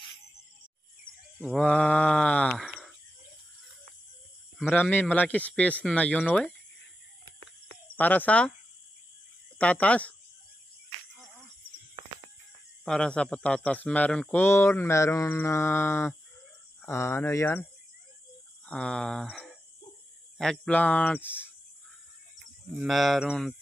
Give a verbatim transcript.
Wah, marami malaki space na yun eh. Para sa patatas? Para sa patatas. Meron corn, meron uh, uh, ano yan? Uh, eggplants, meron